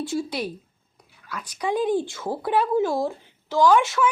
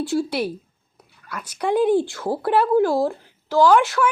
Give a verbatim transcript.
কিছুতেই। আজকালের এই ছোকরাগুলোর তর সয়